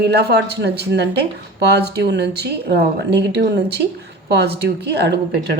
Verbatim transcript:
Wheel of fortune వచ్చిందంటే positive నుంచి negative నుంచి పాజిటివ్కి అడుగు పెట్టడం.